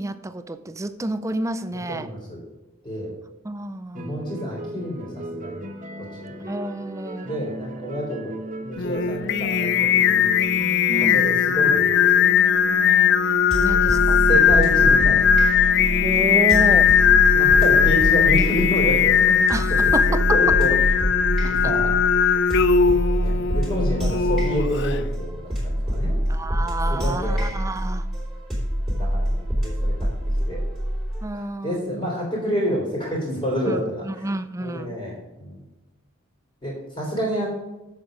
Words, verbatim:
やったことってずっと残りますね。残ります。で、あ日本地図飽きるんで、さすがに途中。あ。で、なんか親と道夫さんが、なんかすごい何ですか？世界地図が、やっぱり平地が見えるようなやつですね。これこう、で、当時まだソビエト連邦だったんですかね。あだから、で、それ買ってきて。あ。です。まあ、買ってくれるよ、世界地図わざわざだったら。うんうんうん。でね、で、さすがにあ